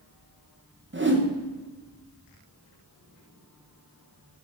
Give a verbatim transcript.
(no speech)